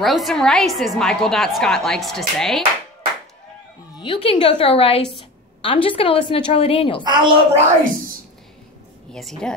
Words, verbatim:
Throw some rice, as Michael Dot Scott likes to say. You can go throw rice. I'm just gonna listen to Charlie Daniels. I love rice. Yes, he does.